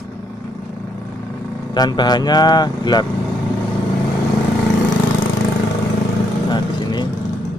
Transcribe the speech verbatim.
dan bahannya gelap. Nah, di sini